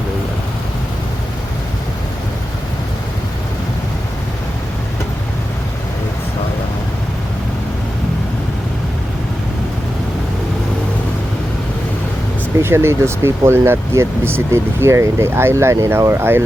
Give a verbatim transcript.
Especially those people not yet visited here in the island, in our island.